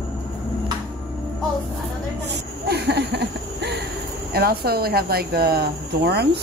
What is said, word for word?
Also, another connection. And also we have like the dorms.